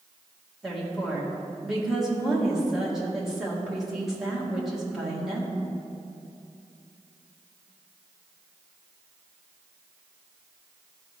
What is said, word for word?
thirty-four. Because what is such of itself precedes that which is by inevitable.